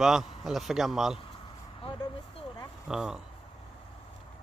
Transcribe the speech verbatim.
Va? Eller för gammal? Ja, de är stora. Ja.